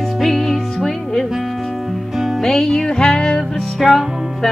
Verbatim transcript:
Be swift. May you have a strong